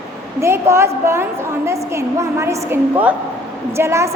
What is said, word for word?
they cause Burns on the skin, वो हमारी skin को जला